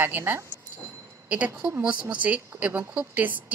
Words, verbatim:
লাগে না। এটা খুব মুচমুচে এবং খুব টেস্টি।